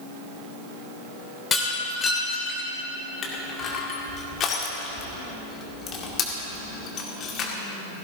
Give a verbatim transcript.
(no speech)